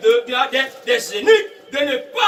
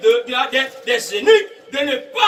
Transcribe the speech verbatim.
de bien d'être des eunuques, de ne pas